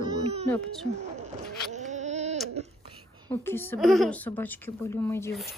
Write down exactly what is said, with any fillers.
Да, пацан. Окей, соболю, собачки были у моей девочки.